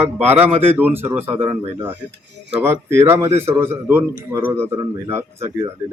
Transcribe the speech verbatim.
बारा मध्ये दोन सर्वसाधारण महिला आहेत, प्रभाग तेरा मध्ये सर्व दोन सर्वसाधारण महिलांसाठी झालेले